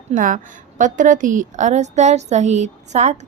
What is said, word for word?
ના પત્રથી અરજદાર સહિત સાત